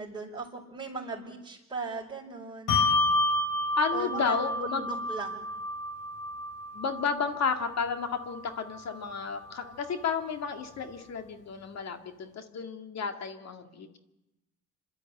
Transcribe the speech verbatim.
Doon ako, may mga beach pa, ganun. Ano o, daw? Mag- lang. Magbabangka ka para makapunta ka dun sa mga, kasi parang may mga isla-isla din doon na malapit doon. Tapos doon yata yung mga beach.